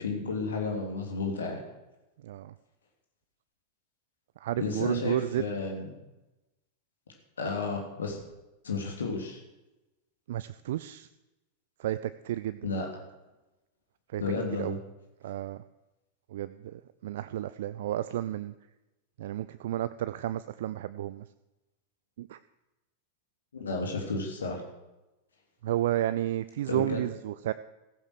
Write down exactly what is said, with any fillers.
في كل حاجة م- مظبوطة يعني. اه. عارف لسه وورد وور شايف زد؟ اه آه، بس بس ما شفتوش. ما شفتوش؟ فايتك كتير جدا. لا فايتك بجد كتير قوي. والله. آه. بجد من احلى الافلام، هو اصلا من، يعني ممكن يكون من اكتر خمس افلام بحبهم مثلا. لا ما شفتوش الصراحة. هو يعني في ده بجد. زومبيز وخيال